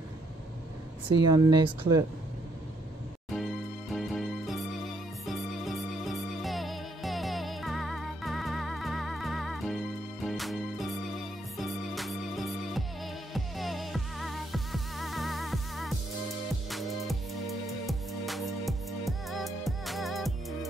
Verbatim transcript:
See you on the next clip.